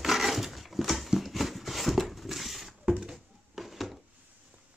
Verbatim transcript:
(no speech)